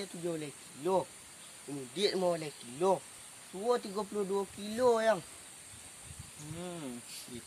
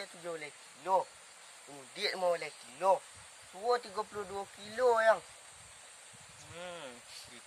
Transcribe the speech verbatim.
Tiga belas kilo. Kemudian lima belas kilo. Dua tiga puluh dua kilo yang. Hmm.